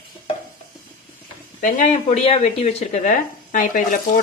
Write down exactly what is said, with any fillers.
வெங்காயம் பொடியா வெட்டி வச்சிருக்கத நான் இப்ப இதுல போடுறேன்.